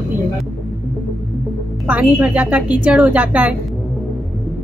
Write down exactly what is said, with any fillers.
पानी भर जाता है, कीचड़ हो जाता है।